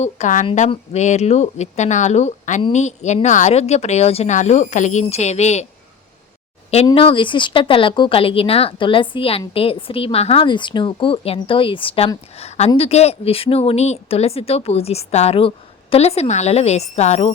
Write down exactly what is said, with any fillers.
కాండం, వేర్లు, విత్తనాలు అన్నీ ఎన్నో ఆరోగ్య ప్రయోజనాలు కలిగించేవే. ఎన్నో విశిష్టతలకు కలిగిన తులసి అంటే శ్రీ మహావిష్ణువుకు ఎంతో ఇష్టం. అందుకే విష్ణువుని తులసితో పూజిస్తారు, తులసి మాలలు వేస్తారు.